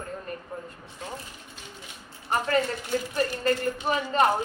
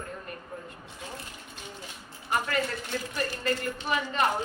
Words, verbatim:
Nail polish மட்டும். அப்புறம் இந்த கிளிப்பு இந்த கிளிப்பு வந்து அவ்வளோ